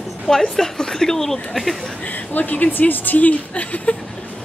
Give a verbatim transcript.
Why does that look like a little dice? Look, you can see his teeth.